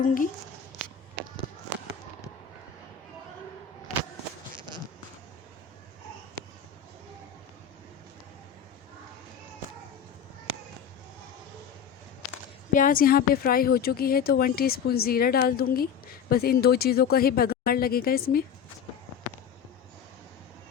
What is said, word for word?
दूंगी। प्याज यहाँ पे फ्राई हो चुकी है तो वन टीस्पून ज़ीरा डाल दूंगी। बस इन दो चीज़ों का ही बघार लगेगा इसमें।